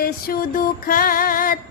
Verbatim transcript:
শুধু খাত